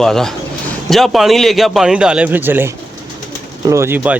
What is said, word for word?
जा पानी लेके आ, पानी डालें फिर चलें। लो जी भाई